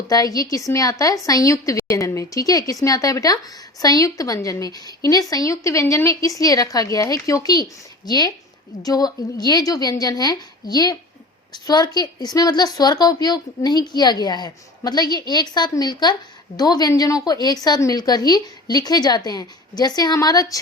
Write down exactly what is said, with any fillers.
होता है ये किस में आता है, संयुक्त व्यंजन में। ठीक है, किस में आता है बेटा, संयुक्त व्यंजन में। इन्हें संयुक्त व्यंजन में इसलिए रखा गया है क्योंकि ये जो ये जो व्यंजन है ये स्वर के, इसमें मतलब स्वर का उपयोग नहीं किया गया है, मतलब ये एक साथ मिलकर दो व्यंजनों को एक साथ मिलकर ही लिखे जाते हैं। जैसे हमारा